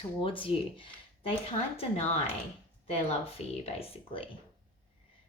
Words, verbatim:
towards you. They can't deny their love for you, basically.